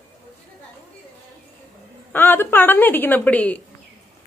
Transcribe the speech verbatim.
ആ അത് പടന്നിരിക്കുന്ന പിടി